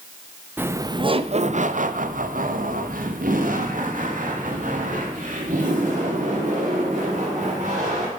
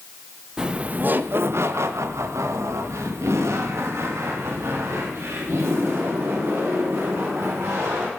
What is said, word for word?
(no speech)